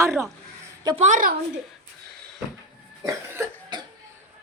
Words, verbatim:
ஆடுறா பாடுறா வந்து